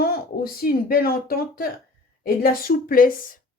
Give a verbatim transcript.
Aussi une belle entente et de la souplesse.